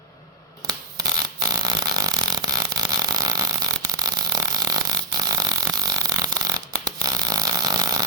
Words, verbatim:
(no speech)